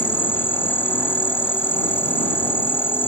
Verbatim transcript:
(no speech)